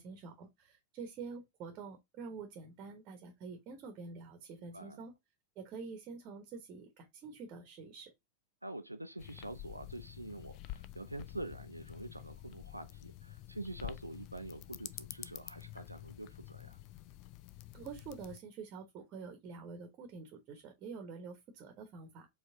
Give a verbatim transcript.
新手。这些活动任务简单，大家可以边做边聊，气氛轻松。也可以先从自己感兴趣的试一试。哎，我觉得兴趣小组啊最吸引我，聊天自然，也容易找到共同话题。兴趣小组一般有固定组织者，还是大家轮流负责呀？多数的兴趣小组会有一两位的固定组织者，也有轮流负责的方法。